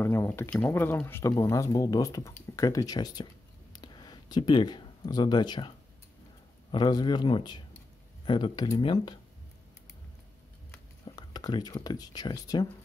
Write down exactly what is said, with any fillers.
Вернем вот таким образом, чтобы у нас был доступ к этой части. Теперь задача развернуть этот элемент, так, открыть вот эти части.